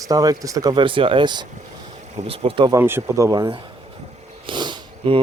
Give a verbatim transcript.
Stawek to jest taka wersja S, sportowa, mi się podoba, nie?